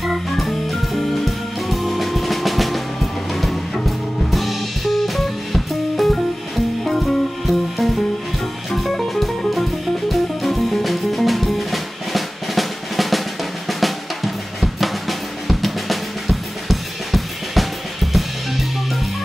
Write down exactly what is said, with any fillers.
(no speech)